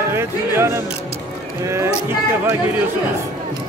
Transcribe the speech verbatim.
Evet Hülya Hanım, e, ilk defa geliyorsunuz.